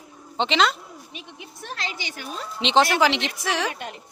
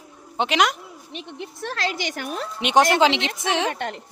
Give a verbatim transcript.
ఓకేనా? నీకు gifts hide చేసాము, నీకోసం కొన్ని గిఫ్ట్స్ పెట్టాలి.